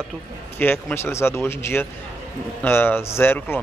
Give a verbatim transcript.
que é comercializado hoje em dia uh, zero quilômetro.